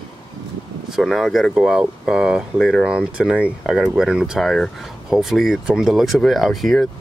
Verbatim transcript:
So now I gotta go out uh, later on tonight. I gotta go get a new tire. Hopefully, from the looks of it out here,